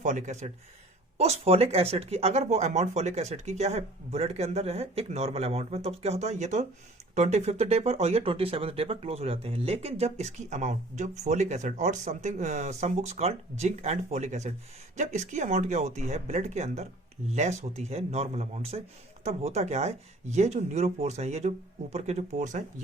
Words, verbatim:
Folic acid, उस folic acid की अगर वो अमाउंट फॉलिक एसिड की क्या है ब्लड के अंदर है एक नॉर्मल अमाउंट में, तो क्या होता है ये तो ट्वेंटी फिफ्थ डे पर और ये ट्वेंटी सेवन्थ डे पर क्लोज हो जाते हैं। लेकिन जब इसकी अमाउंट जब फॉलिक एसिड और something some books called zinc and folic acid, जब इसकी अमाउंट क्या होती है ब्लड के अंदर लेस होती है नॉर्मल अमाउंट से, तब होता क्या है ये जो न्यूरोपोर्स हैं, ये जो ऊपर के जो पोर्स हैं